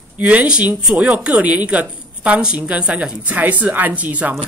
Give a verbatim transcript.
圆形左右各连一个方形跟三角形才是氨基酸。我们